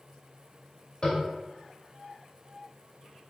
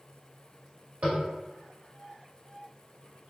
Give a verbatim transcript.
(no speech)